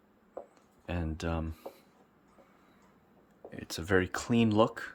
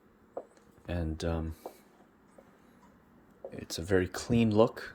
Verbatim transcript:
And um, it's a very clean look.